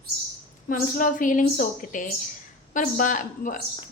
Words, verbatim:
మనసులో ఫీలింగ్స్ ఒకటే, మరి బా